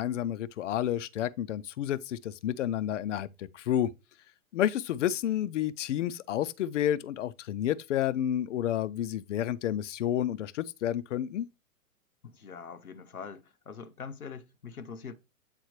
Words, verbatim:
Gemeinsame Rituale stärken dann zusätzlich das Miteinander innerhalb der Crew. Möchtest du wissen, wie Teams ausgewählt und auch trainiert werden oder wie sie während der Mission unterstützt werden könnten? Ja, auf jeden Fall. Also ganz ehrlich, mich interessiert